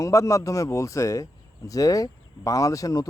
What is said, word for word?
সংবাদ মাধ্যমে বলছে যে বাংলাদেশের নতুন